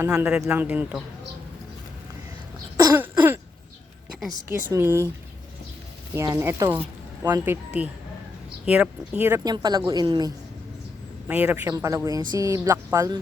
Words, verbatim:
one hundred lang din to. Excuse me. Yan, ito one fifty. Hirap hirap niyang palaguin, mi. Mahirap siyang palaguin. Si Black Palm